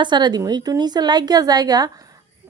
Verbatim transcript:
সারা দিব একটু নিচে লাগিয়া জায়গা